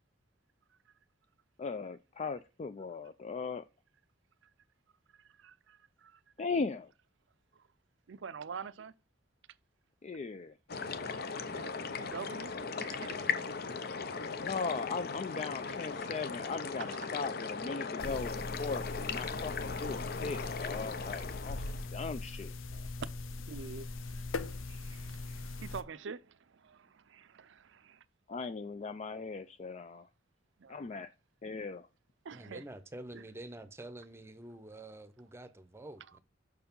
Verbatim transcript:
Uh, college football, dog. Damn. You playing online or something? Yeah. No, I'm, I'm down ten seven. I just got to stop with a minute to go in the fourth. And I fucking do a pick, dog. Like, that's dumb shit. Yeah. He talking shit? I ain't even got my headset on. I'm mad. Hell. They're not telling me. They're not telling me who uh who got the vote.